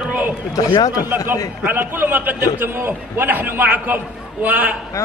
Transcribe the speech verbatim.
تحياتي على كل ما قدمتموه ونحن معكم و